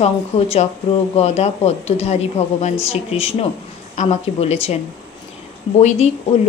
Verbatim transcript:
শঙ্খ চক্র গদা পদ্মধারী ভগবান শ্রীকৃষ্ণ আমাকে বলেছেন, বৈদিক ও